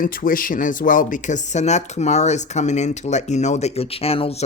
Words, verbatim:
intuition as well, because Sanat Kumara is coming in to let you know that your channels